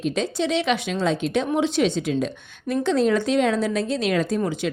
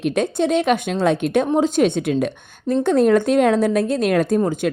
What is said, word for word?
ഇട്ട് ചെറിയ കഷ്ണങ്ങളാക്കിയിട്ട് മുറിച്ച് വെച്ചിട്ടുണ്ട്. നിങ്ങൾക്ക് നീളത്തിൽ വേണമെന്നുണ്ടെങ്കിൽ നീളത്തിൽ മുറിച്ചെടുക്കാം.